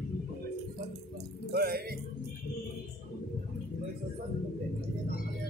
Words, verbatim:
Thôi